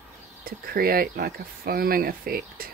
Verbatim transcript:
to create like a foaming effect.